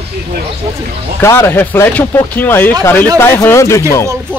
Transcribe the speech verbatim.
Cara, reflete um pouquinho aí, cara. Ele tá errando, irmão.